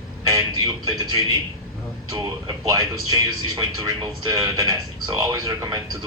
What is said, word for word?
and you play the three D, uh-huh. to apply those changes is going to remove the, the nesting. So I always recommend to do